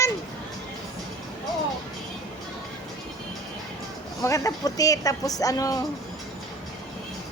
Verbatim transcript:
Oo. Maganda puti, tapos ano,